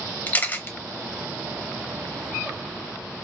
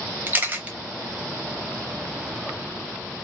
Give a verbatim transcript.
(no speech)